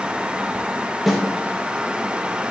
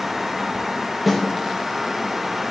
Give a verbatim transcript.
(no speech)